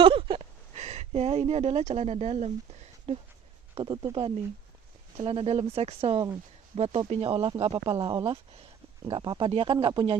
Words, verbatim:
Ya, ini adalah celana dalam. Duh, ketutupan nih. Celana dalam seksong. Buat topinya Olaf nggak apa-apa lah. Olaf nggak apa-apa, dia kan nggak punya